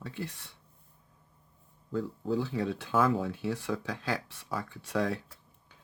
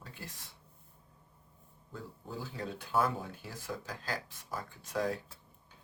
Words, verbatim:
I guess we're, we're looking at a timeline here, so perhaps I could say